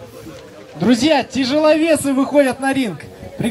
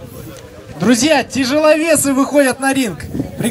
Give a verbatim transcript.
Друзья, тяжеловесы выходят на ринг.